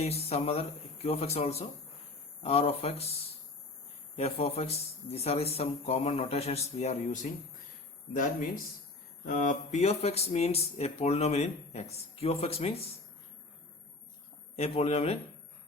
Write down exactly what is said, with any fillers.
some other q of x also, r of x, f of x. These are some common notations we are using. That means uh, p of x means a polynomial in x, q of x means a polynomial in